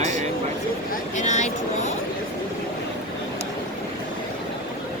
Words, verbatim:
And I draw.